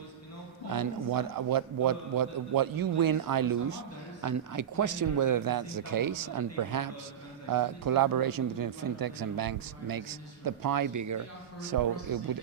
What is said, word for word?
and what what what what what you win, I lose, and I question whether that's the case, and perhaps uh, collaboration between fintechs and banks makes the pie bigger, so it would